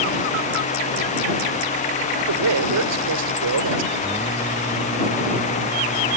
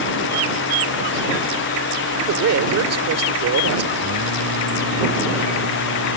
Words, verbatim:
The way you're supposed to go.